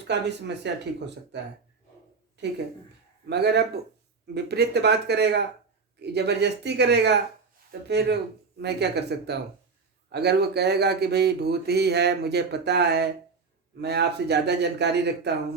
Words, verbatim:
उसका भी समस्या ठीक हो सकता है। ठीक है, मगर अब विपरीत बात करेगा, ज़बरदस्ती करेगा, तो फिर मैं क्या कर सकता हूँ। अगर वो कहेगा कि भाई भूत ही है, मुझे पता है, मैं आपसे ज़्यादा जानकारी रखता हूँ,